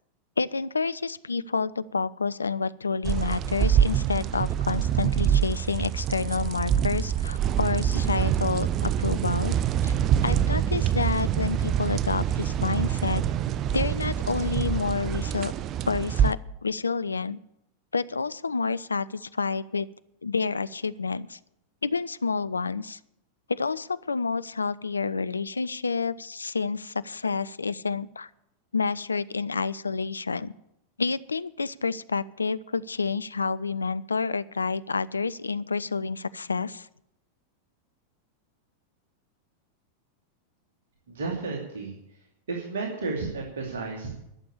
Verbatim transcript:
It encourages people to focus on what truly matters instead of constantly chasing external markers or societal approval. I've noticed that when people adopt this mindset, they're not only more resil- or resi- resilient, but also more satisfied with their achievements, even small ones. It also promotes healthier relationships since success isn't measured in isolation. Do you think this perspective could change how we mentor or guide others in pursuing success? Definitely. If mentors emphasize